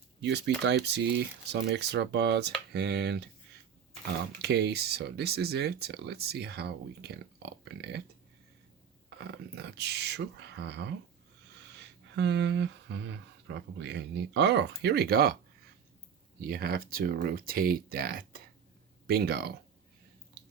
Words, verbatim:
U S B Type C, some extra pods, and um, case. So this is it. So let's see how we can open it. I'm not sure how. Uh, uh, probably I need. Oh, here we go. You have to rotate that. Bingo.